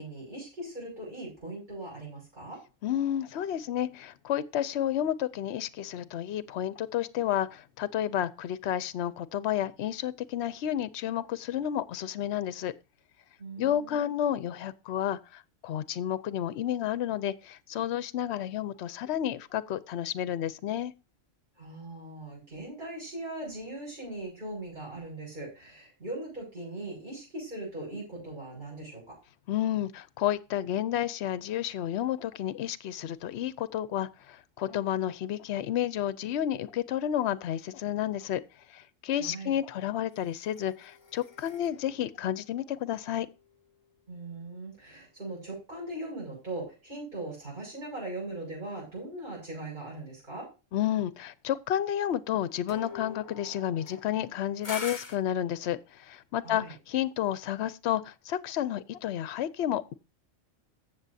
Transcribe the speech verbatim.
に意識するといいポイントはありますか？うーん、そうですね。こういった詩を読むときに意識するといいポイントとしては、例えば繰り返しの言葉や印象的な比喩に注目するのもおすすめなんです。うー行ん。間の余白は、こう沈黙にも意味があるので、想像しながら読むとさらに深く楽しめるんですね。ああ、現代詩や自由詩に興味があるんです。読むときに意識するといいことは何でしょうか？うん、こういった現代詩や自由詩を読むときに意識するといいことは、言葉の響きやイメージを自由に受け取るのが大切なんです。形式にはい。とらわれたりせず、直感でぜひ感じてみてください。うーん、その直感で読むのとヒントを探しながら読むのではどんな違いがあるんですか？うん、直感で読むと自分の感覚で詩が身近に感じられやすくなるんです。また、はい。ヒントを探すと作者の意図や背景も